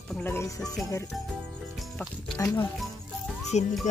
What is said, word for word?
Paglagay sa sugar, pak, ano, sinigang.